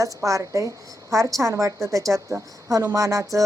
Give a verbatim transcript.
part आहे, फार छान वाटतं त्याच्यात हनुमानाचं